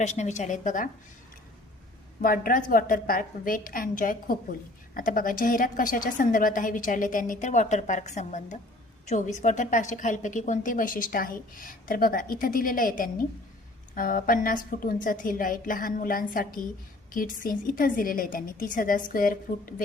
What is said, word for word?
प्रश्न विचारलेत बघा. वॉड्राज water park weight and Joy Khopoli. आता बघा जाहिरात कशाच्या संदर्भात आहे विचारले त्यांनी, तर वॉटर पार्क संबंध. चोवीस वॉटर पार्कचे खालीलपैकी कोणते वैशिष्ट्य आहे, तर बघा इथं दिलेलं आहे त्यांनी पन्नास फूट उंच थ्रिल राईड, लहान मुलांसाठी किड्स सीन्स इथंच दिलेलं आहे त्यांनी. तीस हजार स्क्वेअर फूट